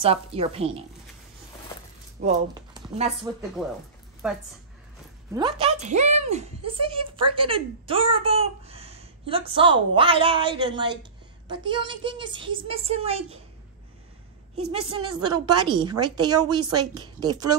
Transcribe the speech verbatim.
up your painting. Will mess with the glue. But look at him. Isn't he freaking adorable? He looks all wide-eyed and like, but the only thing is he's missing like, he's missing his little buddy, right? They always like, they float